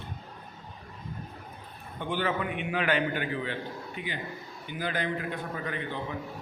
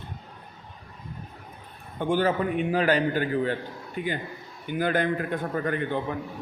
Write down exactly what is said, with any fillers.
अगोदर आपण inner diameter घेऊयात. ठीक आहे, इनर डायमीटर कशा प्रकारे घेतो आपण.